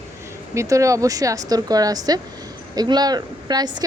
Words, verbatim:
ভিতরে অবশ্যই আস্তর করা আছে। এগুলার প্রাইস